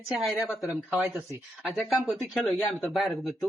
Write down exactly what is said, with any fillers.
চেহারা পাতলাম খাওয়াইতেছি। আজ এক কাম করতে খেলো গিয়ে আমি তোর বাইরে ঘুমে